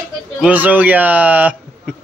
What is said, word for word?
खुश हो गया।